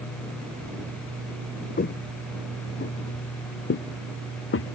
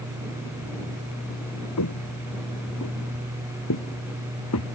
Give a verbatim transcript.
(no speech)